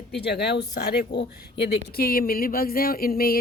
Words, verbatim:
इतनी जगह है उस सारे को ये देखिए ये मिली बग्स हैं, इनमें ये